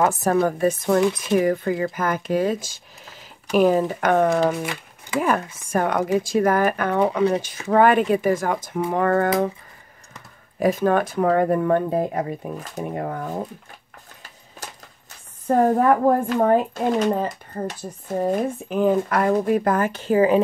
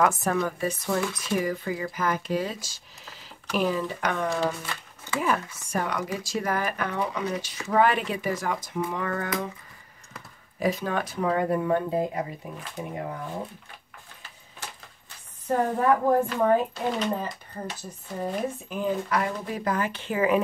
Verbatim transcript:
out some of this one too for your package. And um, yeah, so I'll get you that out. I'm going to try to get those out tomorrow. If not tomorrow, then Monday everything's going to go out. So that was my internet purchases, and I will be back here in